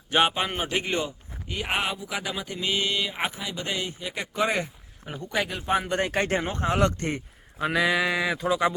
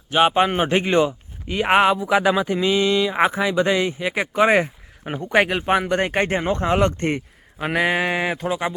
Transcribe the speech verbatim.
જો આ પાનનો ઢગલો એ આ આબુકાદામાંથી મેં આખા બધા એક એક કરે અને હુકાઈ ગયેલ પાન બધા કાઢ્યા નોખા અલગથી અને થોડોક આબુ